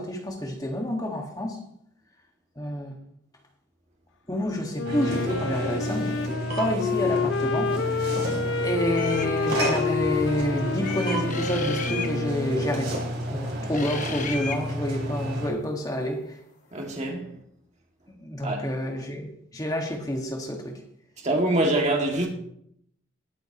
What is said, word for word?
Je pense que j'étais même encore en France, euh, où je sais plus où j'étais quand j'ai regardé ça, mais j'étais pas ici à l'appartement. Et j'avais dix premiers épisodes de ce truc et j'ai arrêté. Trop gore, trop violent, je voyais pas, je voyais pas où ça allait. Ok. Donc ah. euh, j'ai lâché prise sur ce truc. Je t'avoue, moi j'ai regardé juste